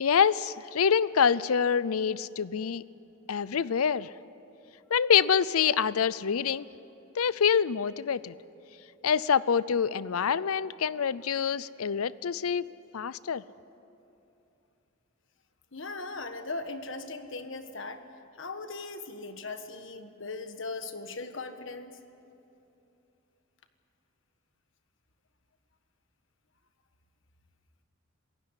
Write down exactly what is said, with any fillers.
Yes, reading culture needs to be everywhere. When people see others reading, they feel motivated. A supportive environment can reduce illiteracy faster. Yeah, another interesting thing is that how this literacy builds the social confidence.